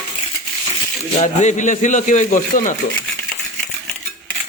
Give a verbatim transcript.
যে ফেলেছিল কেউ গোস্ত না তো।